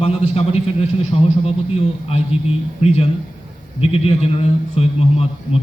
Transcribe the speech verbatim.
বাংলাদেশ কাবাডি ফেডারেশনের সহসভাপতি ও IGP prison brigadier general Syed Mohammad